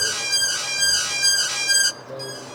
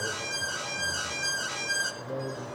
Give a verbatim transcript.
(no speech)